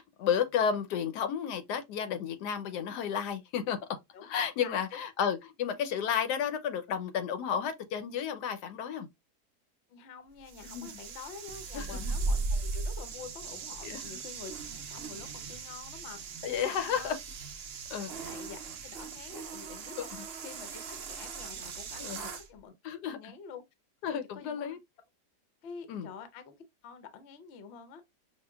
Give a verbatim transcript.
Bữa cơm truyền thống ngày Tết gia đình Việt Nam bây giờ nó hơi lai. Đúng, Nhưng lai mà chứ. ừ, nhưng mà cái sự lai đó đó nó có được đồng tình, ủng hộ hết từ trên dưới hông? Có ai phản đối hông? Hông nha, nhà hổng ai phản đối hết á, nhà quần áo mọi người đều rất là vui, rất là ủng hộ luôn, nhiều khi người thân ở trong người nấu còn tươi ngon lắm mà. Vậy hả? Ừ. Với lại giặt cho đỡ ngán á, tại vì bạn biết hông? Khi mà đi tất cả nhà nào cũng có ăn Tết á, mọi người rất là ngán luôn, Ừ, thì có cũng có những món lý. ăn cái Ừm. trời ơi, ai cũng thấy ngon, đỡ ngán nhiều hơn á.